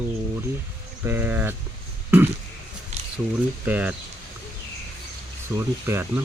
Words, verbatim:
ศูนย์แปดศูนย์แปดศูนย์แปดมัน